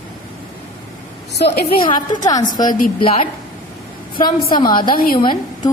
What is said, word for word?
So if we have to transfer the blood from some other human to